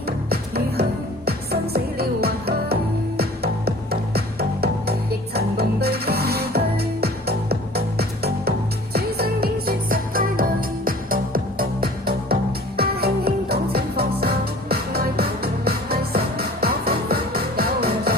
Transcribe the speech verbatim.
(no speech)